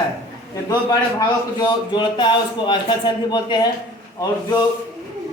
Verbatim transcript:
ये दो बड़े भागों को जो जोड़ता है उसको अर्थांशांति बोलते हैं, और जो